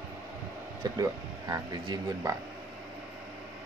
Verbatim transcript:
chất lượng hàng thì zin nguyên bản.